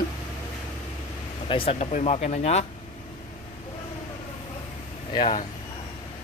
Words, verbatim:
Naka-start na po yung makina niya. Ayan.